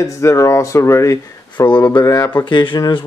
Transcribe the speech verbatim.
that are also ready for a little bit of application as